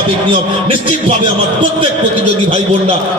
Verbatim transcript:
নিয়ম নিশ্চিতভাবে আমার প্রত্যেক প্রতিযোগী ভাই বোনরা